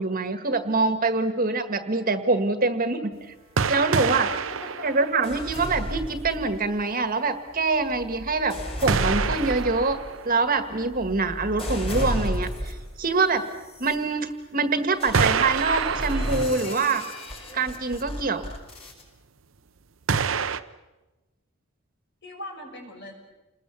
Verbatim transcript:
อยู่ไหมคือแบบมองไปบนพื้นอะแบบมีแต่ผมหนูเต็มไปหมดแล้วหนูอะอยากจะถามพี่กิ๊ฟว่าแบบพี่กิ๊ฟเป็นเหมือนกันไหมอะแล้วแบบแก้ยังไงดีให้แบบผมมันขึ้นเยอะๆแล้วแบบมีผมหนาลดผมร่วงอะไรเงี้ยคิดว่าแบบมันมันเป็นแค่ปัจจัยภายนอกแชมพูหรือว่าการกินก็เกี่ยวพี่ว่ามันเป็นหมดเลย